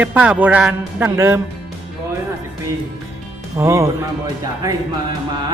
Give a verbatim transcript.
เย็บผ้าโบราณดั้งเดิมร้อยห้าสิบปีมีคนมาบริจาคให้มามา